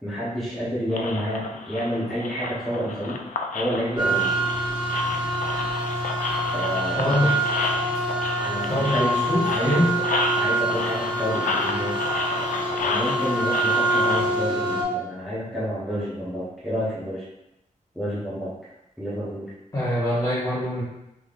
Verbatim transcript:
ما حدش قادر يعمل معاه يعمل اي حاجه تفوق الفريق، هو اللي هيجي الاول. انا مبسوط عايز عايز اقول حاجه تفوق الناس. ممكن نروح نفكر معايا في الدوري الانجليزي. انا عايز اتكلم عن فيرجيل فان دايك. ايه رايك في فيرجيل؟ فيرجيل فان دايك ليفربول. آه، فان دايك برضه